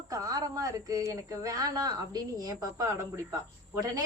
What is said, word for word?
காரமா இருக்கு எனக்கு வேணாம் அப்படின்னு என் பாப்பா அடம் பிடிப்பா. உடனே